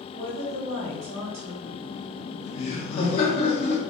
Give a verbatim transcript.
Whether the light, not